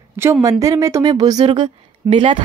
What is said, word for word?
जो मंदिर में तुम्हें बुजुर्ग मिला था